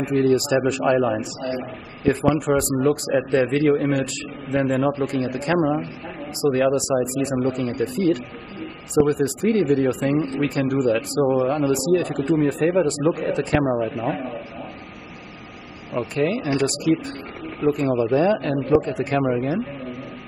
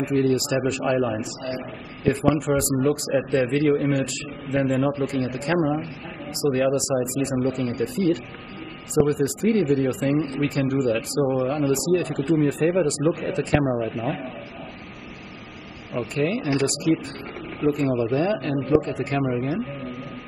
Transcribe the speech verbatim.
really establish eye lines. If one person looks at their video image, then they're not looking at the camera, so the other side sees them looking at their feet. So with this three D video thing, we can do that. So Anna Lucia, if you could do me a favor, just look at the camera right now. Okay, and just keep looking over there and look at the camera again.